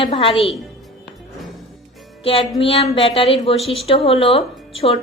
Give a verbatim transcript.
ভারী। ক্যাডমিয়াম ব্যাটারির বৈশিষ্ট্য হলো ছোট